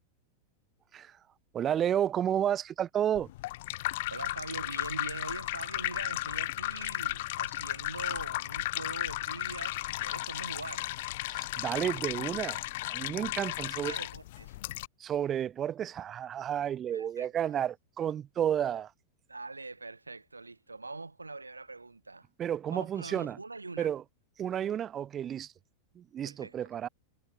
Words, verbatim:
Hola Leo, ¿cómo vas? ¿Qué tal todo? Hola Fabio, bien, bien. Oye Fabio, mira, estoy aquí haciendo un juego de trivia. ¿Quieres vamos a jugar? Dale, de una. A mí me encantan sobre, sobre deportes. Ay, le voy a ganar con toda. Dale, perfecto, listo. Vamos con la primera pregunta. Pero ¿cómo Vamos una, funciona? una y una. Pero una y una, ok, listo. Listo, Perfecto. preparado.